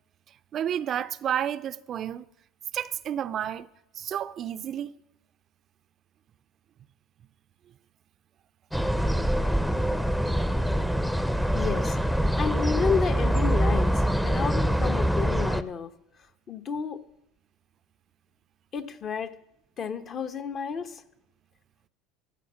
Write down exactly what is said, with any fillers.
Maybe that's why this poem sticks in the mind so easily. Yes, and even the ending lines, "Love will come again, my love," though it were ten thousand miles.